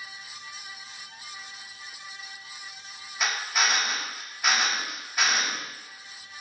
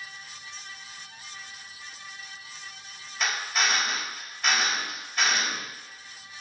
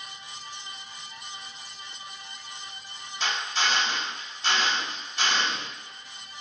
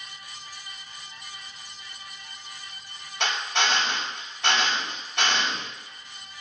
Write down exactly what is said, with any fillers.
(no speech)